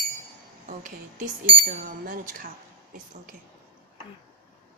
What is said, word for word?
Okay, this is the manage card. It's okay.